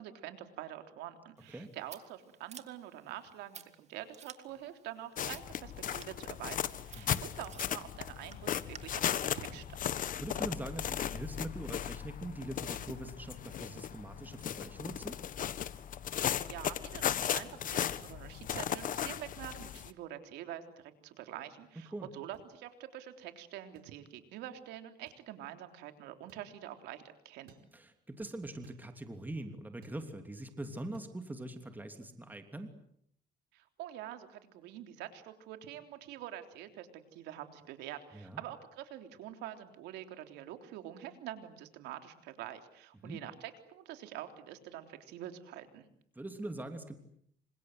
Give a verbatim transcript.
konsequent auf beide Autoren an. Okay. Der Austausch mit anderen oder Nachschlagen in Sekundärliteratur hilft dann auch, die eigene Perspektive zu erweitern. Achte auch immer auf deine Eindrücke durch den Text statt. Würdest du denn sagen, es gibt Hilfsmittel oder Techniken, die Literaturwissenschaftler für systematische Vergleiche nutzen? Ja, viele nutzen einfach so Notizen, Themenmerkmale, Motive oder Zählweisen direkt zu vergleichen. Hm, Und cool. so lassen sich auch typische Textstellen gezielt gegenüberstellen und echte Gemeinsamkeiten oder Unterschiede auch leicht erkennen. Gibt es denn bestimmte Kategorien oder Begriffe, die sich besonders gut für solche Vergleichslisten eignen? Oh ja, so Kategorien wie Satzstruktur, Themen, Motive oder Erzählperspektive haben sich bewährt. Ja. Aber auch Begriffe wie Tonfall, Symbolik oder Dialogführung helfen dann beim systematischen Vergleich. Und je Mhm. nach Text lohnt es sich auch, die Liste dann flexibel zu halten. Würdest du denn sagen, es gibt